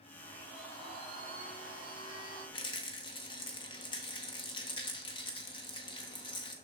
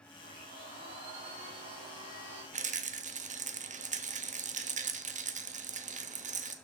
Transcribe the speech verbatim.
(no speech)